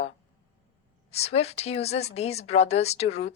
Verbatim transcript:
Swift uses these brothers to root